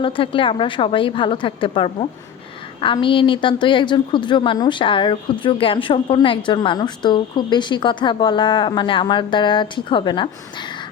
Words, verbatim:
ভালো থাকলে আমরা সবাই ভালো থাকতে পারবো। আমি নিতান্তই একজন ক্ষুদ্র মানুষ আর ক্ষুদ্র জ্ঞান সম্পন্ন একজন মানুষ, তো খুব বেশি কথা বলা মানে আমার দ্বারা ঠিক হবে না।